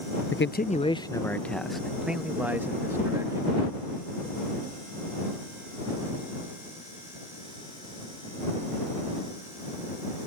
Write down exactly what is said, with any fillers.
The continuation of our task plainly lies in this direction.